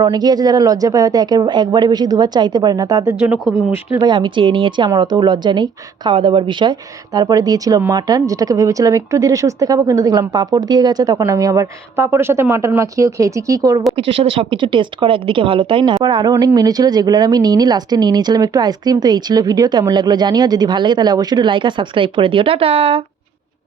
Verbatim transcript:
অনেকেই আছে যারা লজ্জা পায় হয়তো একের একবারে বেশি দুবার চাইতে পারে না, তাদের জন্য খুবই মুশকিল। ভাই আমি চেয়ে নিয়েছি, আমার অত লজ্জা নেই খাওয়া দাওয়ার বিষয়। তারপরে দিয়েছিল মাটন, যেটাকে ভেবেছিলাম একটু ধীরে সুস্থে খাবো, কিন্তু দেখলাম পাঁপড় দিয়ে গেছে। তখন আমি আবার পাঁপড়ের সাথে মাটন মাখিয়েও খেয়েছি। কি করবো, কিছুর সাথে সব কিছু টেস্ট করা একদিকে ভালো, তাই না? তারপর আরও অনেক মেনু ছিল যেগুলোর আমি নিয়ে নিই, লাস্টে নিয়ে নিয়েছিলাম একটু আইসক্রিম। তো এই ছিল ভিডিও, কেমন লাগলো জানিও, যদি ভালো লাগে তাহলে অবশ্যই লাইক আর সাবস্ক্রাইব করে দিও। টাটা।